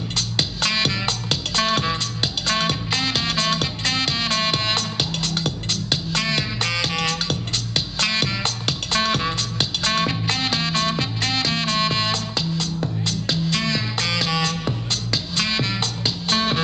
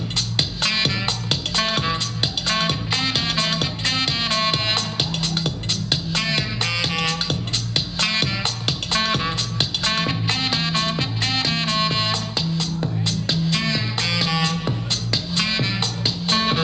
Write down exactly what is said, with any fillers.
(no speech)